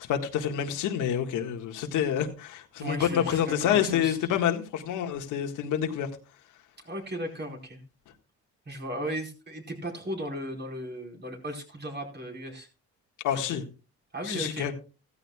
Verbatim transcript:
C'est pas tout à fait le même style, mais ok. euh, C'était. euh, Mon Ouais, pote m'a tu, tu présenté fais ça et c'était connaissance. c'était pas mal. Franchement, euh, c'était c'était une bonne découverte. Ok, d'accord, ok. Je vois. Ouais, et t'es pas trop dans le, dans le, dans le old school rap euh, U S. Alors si. Ah oui, Si, si, ok. quand même.